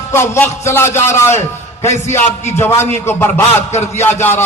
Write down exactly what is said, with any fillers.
आपका वक्त चला जा रहा है, कैसी आपकी जवानी को बर्बाद कर दिया जा रहा है।